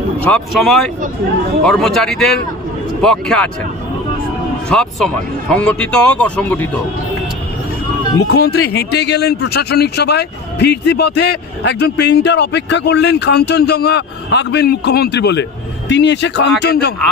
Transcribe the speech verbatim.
সব সময় কর্মচারীদের পক্ষে আছেন, সব সময়, সংগঠিত হোক অসংগঠিত হোক। মুখ্যমন্ত্রী হেঁটে গেলেন প্রশাসনিক সভায়, ফিরতি পথে একজন পেইন্টার অপেক্ষা করলেন কাঞ্চনজঙ্ঘা আঁকবেন মুখ্যমন্ত্রী বলে, তিনি এসে কাঞ্চনজঙ্ঘা